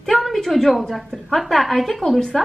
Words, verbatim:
Theo'nun bir çocuğu olacaktır. Hatta erkek olursa